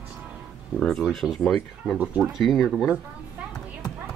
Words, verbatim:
Congratulations, Mike, number fourteen, you're the winner.